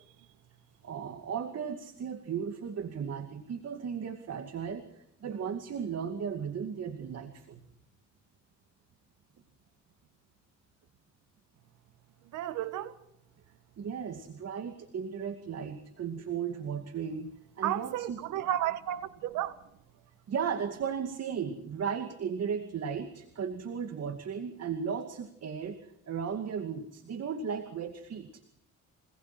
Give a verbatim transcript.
Uh, orchids, they are beautiful but dramatic. People think they're fragile, but once you learn their rhythm, they're delightful. Their rhythm? Yes, bright indirect light, controlled watering, and I'm lots saying, of. do they have any kind of rhythm? Yeah, that's what I'm saying. Bright indirect light, controlled watering, and lots of air around their roots. They don't like wet feet.